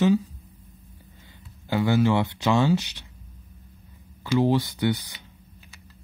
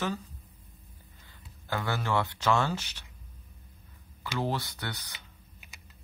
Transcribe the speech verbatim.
button, and when you have changed, close this